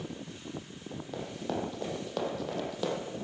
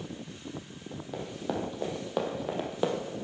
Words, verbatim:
(no speech)